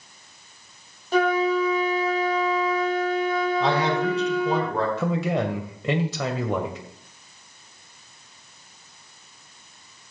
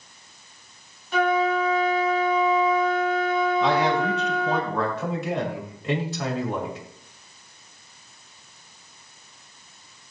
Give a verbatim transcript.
I have reached a point where I come again anytime you like.